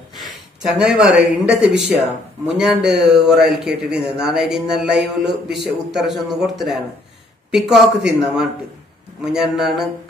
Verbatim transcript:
ചങ്ങായിമാരെ ഇണ്ടത്തെ വിഷയം മുഞ്ഞാണ്ട് ഒരാൾ കേട്ടിട്ടുണ്ട്. നാളെ ഇന്ന ലൈവില് വിഷയം ഉത്തരം ചൊന്ന് കൊടുത്തിട്ടാണ് പിക്കോക്ക് തിന്ന മാട്ട് മുഞ്ഞാണ്ടാണ്